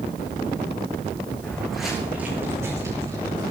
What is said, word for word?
(no speech)